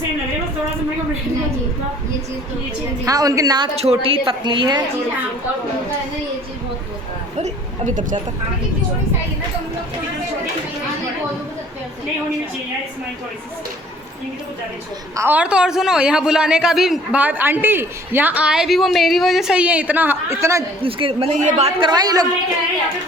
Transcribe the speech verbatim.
हाँ उनकी नाक छोटी पतली है। अरे अभी दब जाता और तो और सुनो, यहाँ बुलाने का भी भाई आंटी यहाँ आए भी वो मेरी वजह से ही है, इतना इतना उसके मतलब ये बात करवाई लोग।